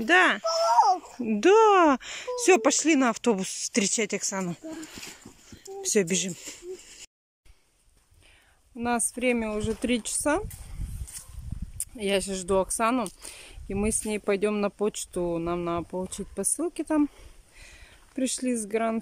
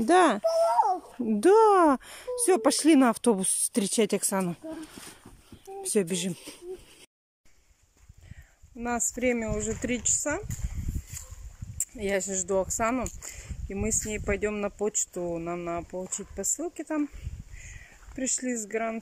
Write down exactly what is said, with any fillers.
Да. Да. Все, пошли на автобус встречать Оксану. Все, бежим. У нас время уже три часа. Я сейчас жду Оксану. И мы с ней пойдем на почту. Нам надо получить посылки там. Пришли с Гранд